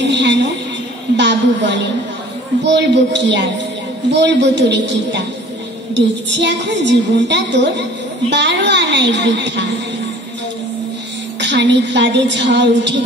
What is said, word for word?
হেন বাবু বলেন, বলবো কি আর, বলবো তোরে কিতা, দেখছি এখন জীবনটা তোর বারো আনায় বৃথা। খানিক বাদে ঝড় উঠে